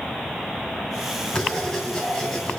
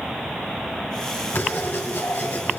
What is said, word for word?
(no speech)